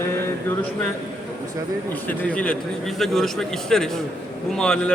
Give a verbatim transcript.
Ee, görüşme istediğinizi ilettiniz. Biz de görüşmek isteriz. Bu mahalleler